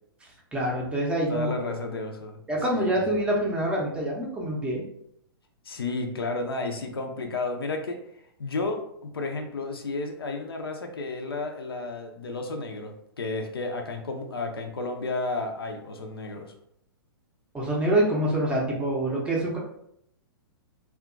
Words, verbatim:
Claro, entonces ahí Todas las no. razas de oso. Ya cuando ya Sí. subí la primera ramita, ya me comí un pie. Sí, claro, nada, y sí complicado. Mira que yo, por ejemplo, si es, hay una raza que es la, la del oso negro, que es que acá en, Com- acá en Colombia hay osos negros. O son negros y como son, o sea, tipo lo que es su...